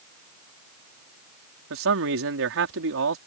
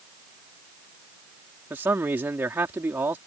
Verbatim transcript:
For some reason, there have to be all